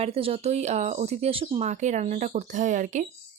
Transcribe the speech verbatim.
বাড়িতে যতই অতিথি আসুক মাকে রান্নাটা করতে হয় আর কি।